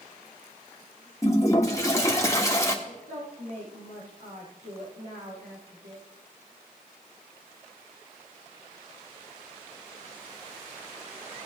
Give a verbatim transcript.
It's not making much hard to do it now after this.